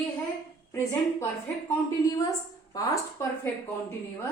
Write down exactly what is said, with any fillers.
ये है present perfect continuous, past perfect continuous,